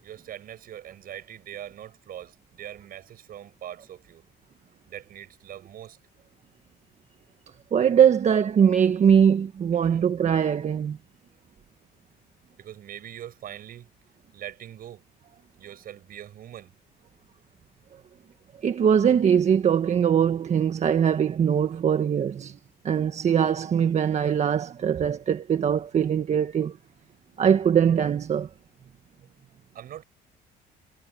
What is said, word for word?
Your sadness, your anxiety, they are not flaws. They are message from parts of you that needs love most. Why does that make me want to cry again? Because maybe you're finally letting go yourself be a human. It wasn't easy talking about things I have ignored for years. And she asked me when I last rested without feeling guilty. I couldn't answer. I'm not